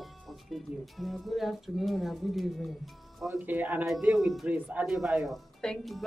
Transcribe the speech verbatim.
Yeah, good afternoon and good evening. Okay, and I deal with Grace Adebayo. Thank you.